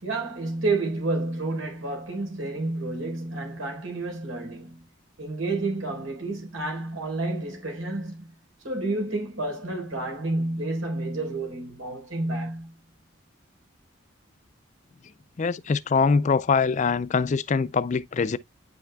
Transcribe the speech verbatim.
Yeah, stay visual through networking, sharing projects, and continuous learning. Engage in communities and online discussions. So, do you think personal branding plays a major role in bouncing back? Yes, a strong profile and consistent public presence